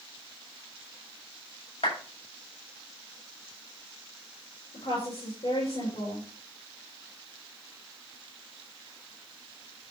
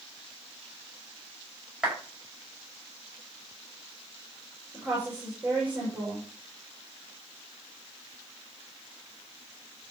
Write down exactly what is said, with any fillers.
The process is very simple.